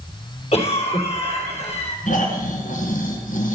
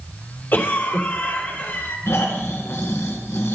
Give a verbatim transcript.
(no speech)